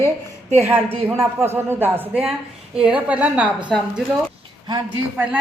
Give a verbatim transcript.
ਤੇ ਹਾਂਜੀ ਹੁਣ ਆਪਾਂ ਤੁਹਾਨੂੰ ਦੱਸਦੇ ਆਂ। ਇਹਦਾ ਪਹਿਲਾਂ ਨਾਪ ਸਮਝ ਲਓ। ਹਾਂਜੀ ਪਹਿਲਾਂ